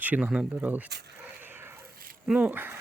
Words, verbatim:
Чинок не доросте. Ну,